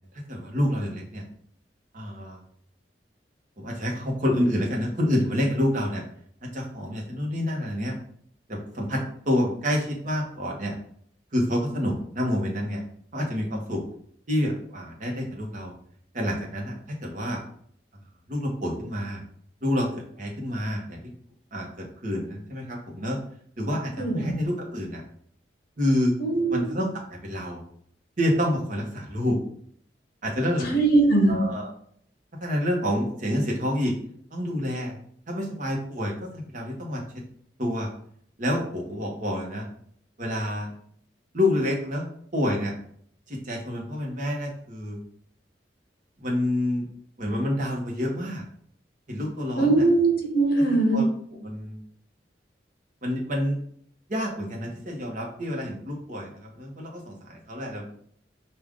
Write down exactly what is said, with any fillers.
ถ้าเกิดว่าลูกเราเล็ก ๆ เนี่ย อ่า ผมอาจจะให้เขา คนอื่น ๆ แล้วกันนะ คนอื่นมาเล่นกับลูกเราเนี่ย อาจจะหอม อยากจะนู่นนี่นั่น อะไรอย่างเงี้ย แบบสัมผัสตัวใกล้ชิดมากก่อนเนี่ย คือเขาก็สนุก ณ โมเมนต์นั้นไง เขาอาจจะมีความสุขที่แบบ อ่า ได้เล่นกับลูกเรา แต่หลังจากนั้นน่ะ ถ้าเกิดว่า อ่า ลูกเราป่วยขึ้นมา ลูกเราเกิดแพ้ขึ้นมา อย่างที่ อ่า เกิดผื่น ใช่ไหมครับผมเนาะ หรือว่าอาจจะแพ้อืม ในรูปแบบอื่นน่ะ คืออืมันจะต้องกม ลับกลายเป็นเรา ที่จะต้องมาคอยรักษาลูก อาจจะต้อง ใช่ค่เอ่ะ อ พัฒนาในเรื่องของเสียเงินเสียทองอีก ต้องดูแล ถ้าไม่สบายป่วย ก็กลายเป็นเราที่ต้องมาเช็ดตัว แล้วผมบอก บอกเลยนะ เวลาลูกเล็ก ๆ แล้วป่วยเนี่ย จิตใจคนเป็นพ่อเป็นแม่เนี่ย คือ มัน เหมือนว่ามันดาวน์ลงไปเยอะมาก เห็นลูกตัวร้ออืม นเนี่ย จริงคเห็น่ลูกตัว ะ โอ้โฮ มัน มัน มันยากเหมือนกันนะที่จะยอมรับที่เวลาเห็นลูกป่วยนะครับ เนาะ เพราะเราก็สงสารเขาแหละ แบบ